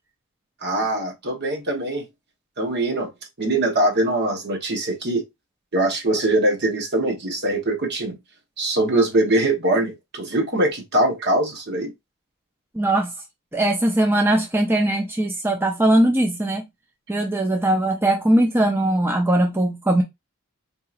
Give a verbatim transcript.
Ah, tô bem também. Tamo indo. Menina, tava vendo umas notícias aqui, eu acho que você já deve ter visto também, que isso tá repercutindo, sobre os bebês reborn. Tu viu como é que tá o caos isso daí? Nossa, essa semana acho que a internet só tá falando disso, né? Meu Deus, eu tava até comentando agora há pouco com a minha